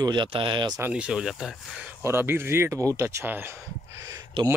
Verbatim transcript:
हो जाता है, आसानी से हो जाता है। और अभी रेट बहुत अच्छा है, तो